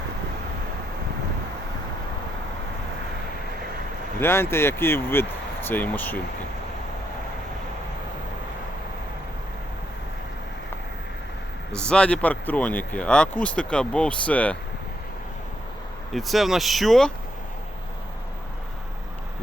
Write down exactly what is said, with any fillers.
Гляньте, який вид цієї машинки. Ззаді парктроніки, а акустика, бо все. І це в нас що?